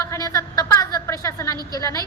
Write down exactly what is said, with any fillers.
दवाखान्याचा तपास जर प्रशासनाने केला नाही